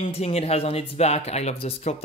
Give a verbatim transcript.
painting it has on its back. I love the sculpt